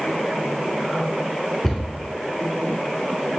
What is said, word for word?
(no speech)